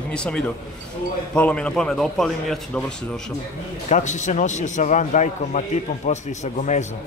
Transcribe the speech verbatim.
Nisam vidio, palo mi je na pamet da opalim i eto, dobro se završao. Kako si se nosio sa Van Dijkom, Matipom, poslije i sa Gomezom?